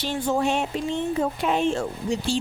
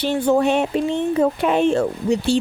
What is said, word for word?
Things are happening, okay, with these